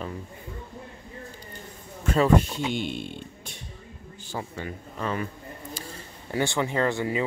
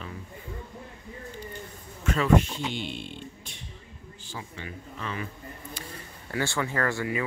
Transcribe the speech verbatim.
Um, Proheat something. Um, and this one here is a new